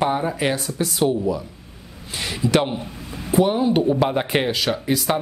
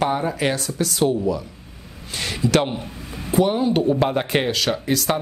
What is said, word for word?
para essa pessoa. Então, quando o Bada Kesha está